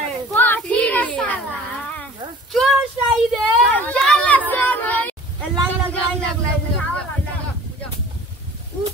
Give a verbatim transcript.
कथी रे साला चोर सही रे चल सब लाइन लगा लाइन लगा